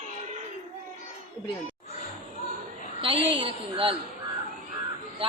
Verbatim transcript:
இப்படி வந்து கையை இறக்குங்கள்.